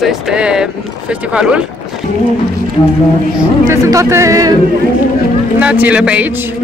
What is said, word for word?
Este festivalul. Sunt toate națiile pe aici.